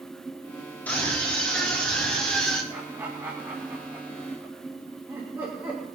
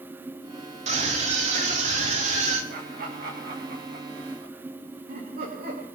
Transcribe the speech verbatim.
(no speech)